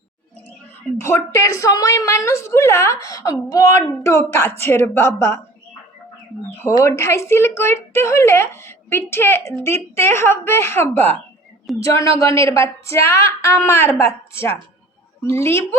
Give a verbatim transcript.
ভোটের সময় মানুষগুলা বড্ড কাছের বাবা। ভোট হাসিল করতে হলে পিঠে দিতে হবে হাবা। জনগণের বাচ্চা আমার বাচ্চা, লিব